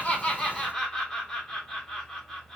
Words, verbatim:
(no speech)